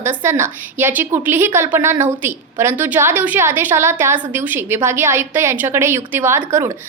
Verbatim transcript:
सदस्यांना याची कुठलीही कल्पना नव्हती, परंतु ज्या दिवशी आदेश आला त्याच दिवशी विभागीय आयुक्त यांच्याकडे युक्तिवाद करून